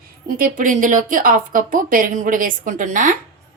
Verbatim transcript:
ఇంకా ఇప్పుడు ఇందులోకి హాఫ్ కప్పు పెరుగును కూడా వేసుకుంటున్నా.